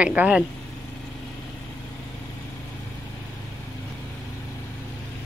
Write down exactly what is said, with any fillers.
Alright, go ahead.